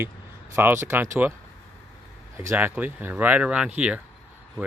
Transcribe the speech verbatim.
follows the contour exactly, and right around here